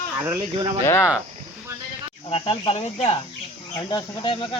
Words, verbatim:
ಅದರಲ್ಲಿ ಜೀವನ ಮಾಡಿ ರಟಲ್ ಬಲವಿದ್ದ ಗಂಡ ಹೊಸಕಟೆ ಮಗ